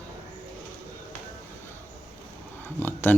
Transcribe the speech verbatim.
మొత్తానికి